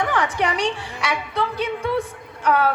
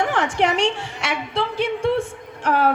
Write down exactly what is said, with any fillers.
আজকে আমি একদম কিন্তু